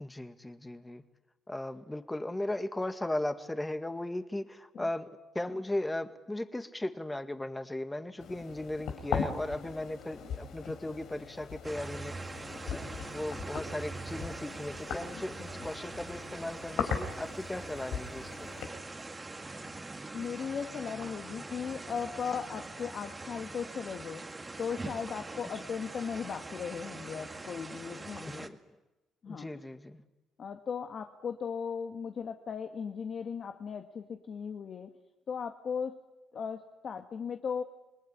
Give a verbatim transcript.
जी, जी, जी, जी। अ, बिल्कुल और मेरा एक और सवाल आपसे रहेगा वो ये कि अ, हुँ। क्या मुझे अ, मुझे किस क्षेत्र में आगे बढ़ना चाहिए? मैंने चूँकि इंजीनियरिंग किया है और अभी मैंने फिर अपनी प्रतियोगी परीक्षा की तैयारी में स वो बहुत सारी चीज़ें सीखी हैं, तो क्या मुझे उस कौशल का भी इस्तेमाल करना चाहिए? आपकी क्या सलाह रहेगी इस पे? मेरी ये सलाह रहेगी कि अब आपके आठ साल तो चले गए, तो शायद आपको जी। अटेम्प्ट नहीं बाकी रहे होंगे अब कोई भी एग्ज़ाम जी। के। हाँ। जी, जी, जी। अ, तो आपको तो मुझे लगता है इंजीनियरिंग आपने अच्छे से की हुई है, तो आपको अ, स्टार्टिंग में तो